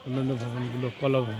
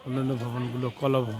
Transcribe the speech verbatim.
অন্যান্য ভবনগুলো কলা ভবন।